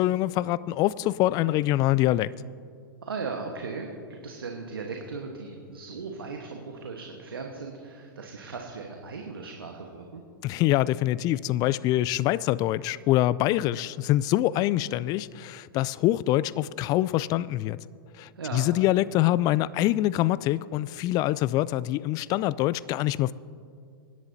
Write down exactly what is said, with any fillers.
verraten oft sofort einen regionalen Dialekt. Ah ja, okay. Gibt es denn Dialekte, die so weit vom Hochdeutschen entfernt sind, dass sie fast wie eine eigene Sprache wirken? Ja, definitiv. Zum Beispiel Schweizerdeutsch oder Bayerisch sind so eigenständig, dass Hochdeutsch oft kaum verstanden wird. Diese Ja, Dialekte haben eine eigene Grammatik und viele alte Wörter, die im Standarddeutsch gar nicht mehr